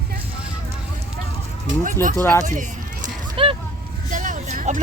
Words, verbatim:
লুকলে তোরা আছিস।